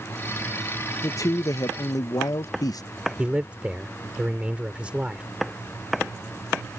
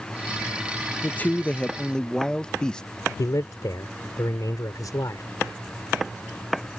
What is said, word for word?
Hitherto they had only wild beasts. He lived there the remainder of his life.